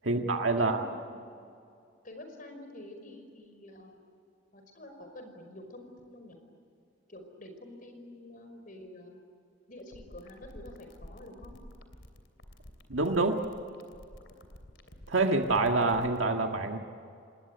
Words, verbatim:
Hiện tại là Cái website như thế thì thì ờ, ờ, chắc là có cần phải nhiều thông tin không nhỉ? Kiểu để thông tin ờ, về ờ, địa chỉ cửa hàng các thứ là phải có đúng không? đúng, đúng. Thế hiện tại là hiện tại là bạn